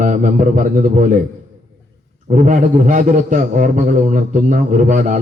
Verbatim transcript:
member പറഞ്ഞതുപോലെ ഒരുപാട് ഗൃഹാതുരത്വ ഓർമ്മകൾ ഉണർത്തുന്ന ഒരുപാട്